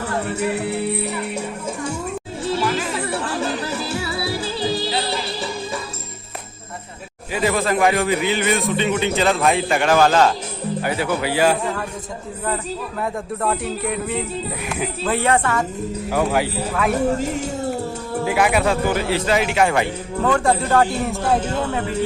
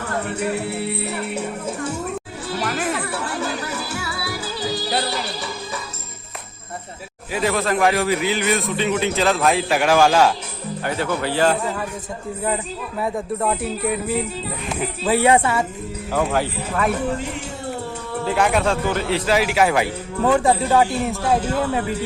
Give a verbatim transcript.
ये देखो संगवारी अभी रील वील शूटिंग वूटिंग चलत भाई तगड़ा वाला। अभी देखो भैया छत्तीसगढ़, मैं दद्दू डॉट इन के एडमिन भैया साथ। ओ भाई भाई क्या कर सकते हो? इंस्टा आईडी का है भाई? मोर दद्दू डॉट इन इंस्टा आईडी है। मैं